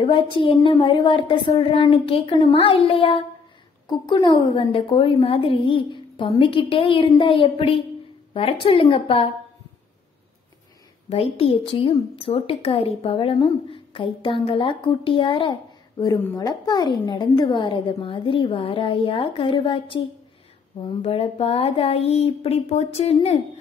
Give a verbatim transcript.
வச்சு என்ன மறுவார்த்தை சொல்றான்னு கேட்கணுமா இல்லையா? குக்கு நோவு வந்த கோழி மாதிரி பம்மிக்கிட்டே இருந்தா எப்படி? வர சொல்லுங்கப்பா. வைத்தியச்சியும் சோட்டுக்காரி பவளமும் கைத்தாங்களா கூட்டியார ஒரு முளப்பாரி நடந்து வாரத மாதிரி வாராயா கருவாச்சி. ஓம்பளப்பாதாயி இப்படி போச்சுன்னு